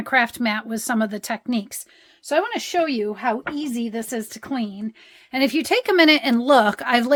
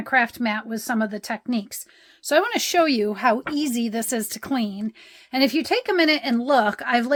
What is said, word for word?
craft mat with some of the techniques. So I want to show you how easy this is to clean. And if you take a minute and look, I've